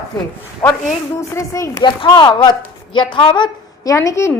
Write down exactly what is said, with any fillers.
थे और एक दूसरे से यथावत, यथावत यानी कि